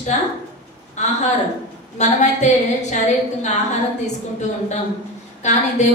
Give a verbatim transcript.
ఆహారం. మనమైతే శారీరకంగా ఆహారం తీసుకుంటూ ఉంటాం, కానీ